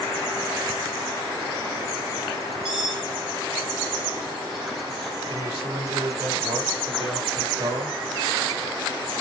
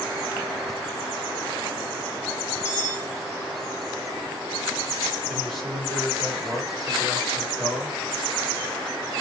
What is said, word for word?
Can you see where that works against the stars?